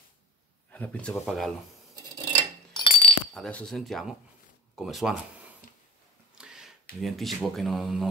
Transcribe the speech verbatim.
la pinza pappagallo. Adesso sentiamo come suona. Vi anticipo che non, non